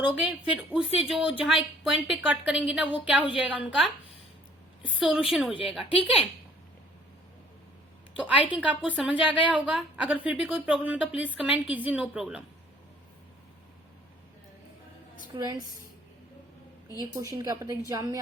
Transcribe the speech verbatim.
करोगे, फिर उससे जो जहां एक पॉइंट पे कट करेंगे ना वो क्या हो जाएगा, उनका सॉल्यूशन हो जाएगा। ठीक है, तो आई थिंक आपको समझ आ गया होगा। अगर फिर भी कोई प्रॉब्लम है तो प्लीज कमेंट कीजिए, नो प्रॉब्लम। स्टूडेंट्स, ये क्वेश्चन क्या पता एग्जाम में